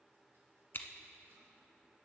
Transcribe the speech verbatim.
(no speech)